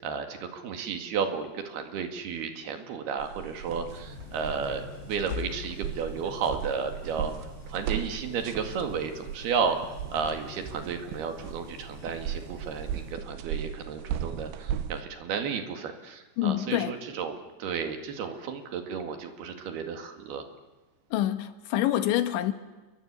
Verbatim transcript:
呃这个空隙需要某一个团队去填补的，或者说呃为了维持一个比较友好的、比较团结一心的这个氛围，总是要呃有些团队可能要主动去承担一些部分，另一个团队也可能主动的要去承担另一部分，呃，所以说这种对这种风格跟我就不是特别的合。嗯，反正我觉得团